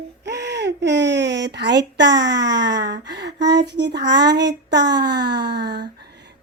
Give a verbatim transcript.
에, 다 했다. 아, 진이 다 했다.